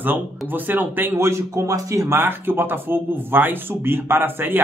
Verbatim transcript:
Você não tem hoje como afirmar que o Botafogo vai subir para a Série A.